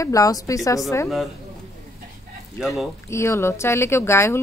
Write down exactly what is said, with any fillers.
blouse piece আছে yellow yellow চাইলে কেউ গায়ে